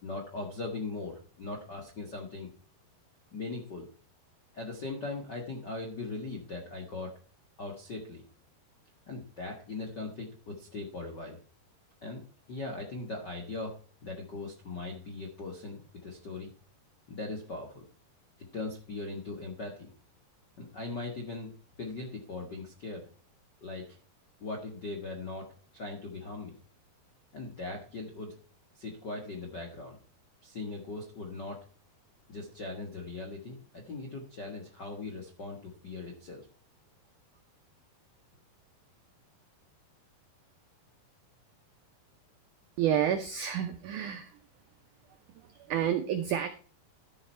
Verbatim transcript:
not observing more, not asking something meaningful. At the same time, I think I will be relieved that I got out safely, and that inner conflict would stay for a while. And yeah, I think the idea that a ghost might be a person with a story, that is powerful. It turns fear into empathy. And I might even feel guilty for being scared. Like, what if they were not trying to be harm me? And that guilt would sit quietly in the background. Seeing a ghost would not just challenge the reality, I think it would challenge how we respond to fear itself. Yes, and exact